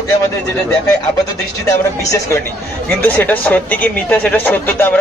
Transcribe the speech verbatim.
আমাদের যেটা দেখায় আপাত দৃষ্টিতে আমরা বিশ্বাস করিনি, কিন্তু সেটা সত্যি কি মিথ্যা সেটা সত্যতা আমরা